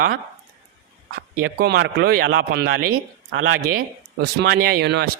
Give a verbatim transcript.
ఎక్కువ మార్కులు ఎలా పొందాలి, అలాగే ఉస్మానియా యూనివర్సిటీ